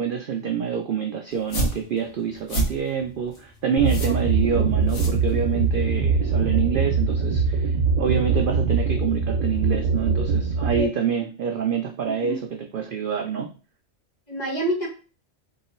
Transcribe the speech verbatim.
Es el tema de documentación, ¿no? Que pidas tu visa con tiempo. También el tema del idioma, ¿no? Porque obviamente se habla en inglés, entonces obviamente vas a tener que comunicarte en inglés, ¿no? Entonces hay también herramientas para eso que te puedes ayudar, ¿no? En Miami también.